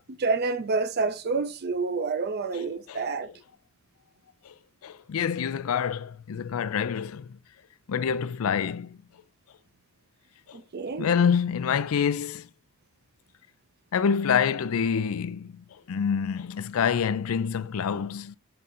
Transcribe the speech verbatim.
Train and bus are so slow. I don't want to use that. Yes, use a car. Use a car, drive yourself. But you have to fly. Okay. Well, in my case, I will fly to the mm, sky and drink some clouds.